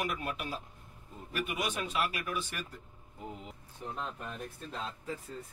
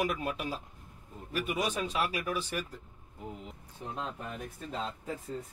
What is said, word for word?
Hundred மட்டும் தான் with rose and சாக்லேட்டோட சேர்த்து. ஓ ஸோ நான் இப்போ நெக்ஸ்ட் இந்த அத்தர்